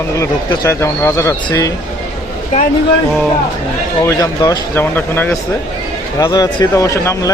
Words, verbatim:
গুলো ঢুকতে চায়, যেমন রাজারাচ্ছি ও অভিযান দশ যেমনটা শোনা গেছে। রাজারাচ্ছিতে অবশ্য নাম